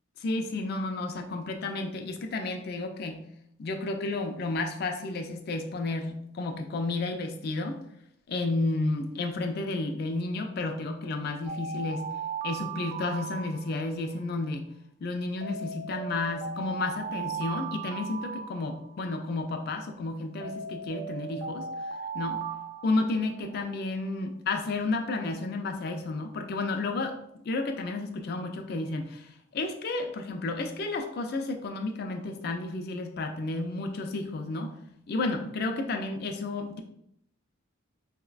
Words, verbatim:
Sí, sí, no, no, no, o sea, completamente. Y es que también te digo que yo creo que lo, lo más fácil es, este, es poner como que comida y vestido en, en frente del, del niño, pero te digo que lo más difícil es, es suplir todas esas necesidades y es en donde los niños necesitan más, como más atención y también siento que como, bueno, como papás o como gente a veces que quiere tener hijos, ¿no? Uno tiene que también hacer una planeación en base a eso, ¿no? Porque bueno, luego yo creo que también has escuchado mucho que dicen, es que, por ejemplo, es que las cosas económicamente están difíciles para tener muchos hijos, ¿no? Y bueno, creo que también eso